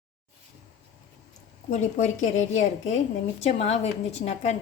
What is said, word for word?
கோழி பொரிக்க ரெடியாக இருக்குது. இந்த மிச்ச மாவு இருந்துச்சுனாக்கா